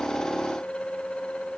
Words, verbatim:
(no speech)